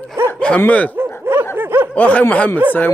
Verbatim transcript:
محمد واخي محمد السلام